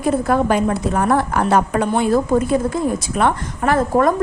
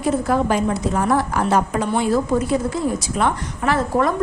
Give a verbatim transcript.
பொரிக்கிறதுக்காக பயன்படுத்திக்கலாம். ஆனால் அந்த அப்பளமோ ஏதோ பொரிக்கிறதுக்கு நீங்கள் வச்சுக்கலாம். ஆனால் அது குழம்பு